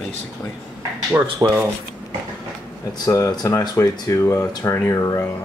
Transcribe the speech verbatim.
basically. Works well. It's a, it's a nice way to uh, turn your uh,